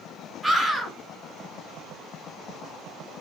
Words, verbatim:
(no speech)